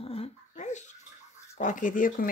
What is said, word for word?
Qualquer dia comer